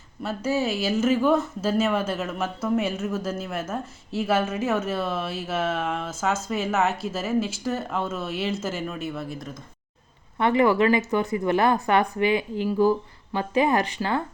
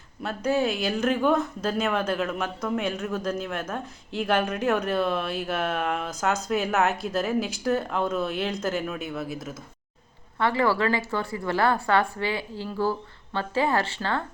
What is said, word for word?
ಮತ್ತು ಎಲ್ರಿಗೂ ಧನ್ಯವಾದಗಳು, ಮತ್ತೊಮ್ಮೆ ಎಲ್ರಿಗೂ ಧನ್ಯವಾದ. ಈಗ ಆಲ್ರೆಡಿ ಅವರು ಈಗ ಸಾಸಿವೆ ಎಲ್ಲ ಹಾಕಿದ್ದಾರೆ, ನೆಕ್ಸ್ಟ್ ಅವರು ಹೇಳ್ತಾರೆ ನೋಡಿ ಇವಾಗ ಇದ್ರದ್ದು. ಆಗಲೇ ಒಗ್ಗರಣೆಗೆ ತೋರಿಸಿದ್ವಲ್ಲ, ಸಾಸಿವೆ, ಇಂಗು ಮತ್ತು ಅರಿಶಿನ